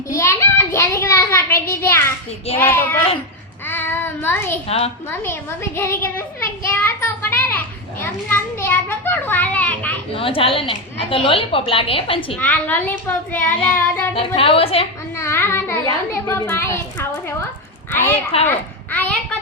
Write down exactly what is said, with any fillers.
એને જેની ક્લાસ આ કહી દીધી આ કેવા તો પડે મમ્મી મમ્મી મમ્મી જેની ક્લાસ ને કેવા તો પડે ને એમ નામ દે આપણે થોડું હાલે કાઈ નો ચાલે ને આ તો લોલીપોપ લાગે હે પંછી હા લોલીપોપ છે અરે અરે ખાવો છે અને હા હા લોલીપોપ આ એક ખાવો છે હો આ એક ખાવો આ એક